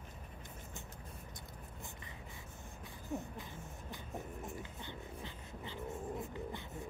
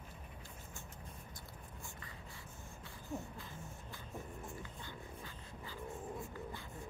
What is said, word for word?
Oh,